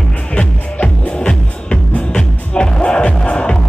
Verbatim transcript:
(no speech)